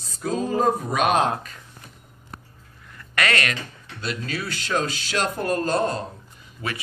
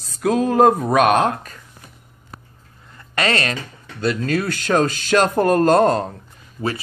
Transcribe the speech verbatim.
School of Rock, and the new show Shuffle Along,